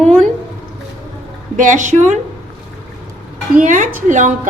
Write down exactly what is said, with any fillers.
নুন, বেসন, পেঁয়াজ, লঙ্কা।